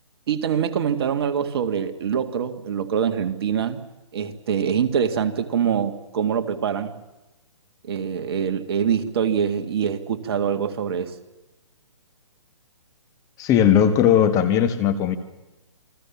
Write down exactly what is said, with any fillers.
Y también me comentaron algo sobre el locro, el locro de Argentina. Este, es interesante cómo, cómo lo preparan. Eh, el- he visto y he, y he escuchado algo sobre eso. Sí, el locro también es una comida